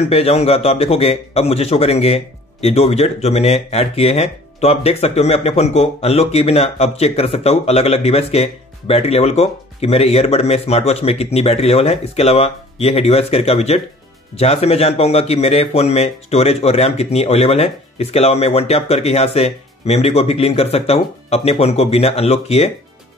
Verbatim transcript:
पे जाऊंगा तो आप देखोगे अब मुझे शो करेंगे ये दो विजेट जो मैंने ऐड किए हैं। तो आप देख सकते हो मैं अपने फोन को अनलॉक किए बिना अब चेक कर सकता हूँ अलग अलग डिवाइस के बैटरी लेवल को कि मेरे ईयरबड में स्मार्ट वॉच में कितनी बैटरी लेवल है। इसके अलावा ये है डिवाइस केयर का विजेट जहां से मैं जान पाऊंगा कि मेरे फोन में स्टोरेज और रैम कितनी अवेलेबल है। इसके अलावा मैं वन टैप करके यहाँ से मेमोरी को भी क्लीन कर सकता हूँ अपने फोन को बिना अनलॉक किए।